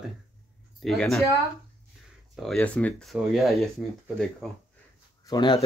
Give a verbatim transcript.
ठीक है ना। तो यशमित सो गया, यशमित को देखो सोने आते